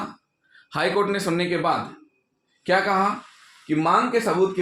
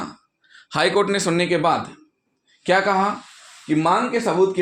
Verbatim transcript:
high court ने सुनने के बाद क्या कहा कि मांग के सबूत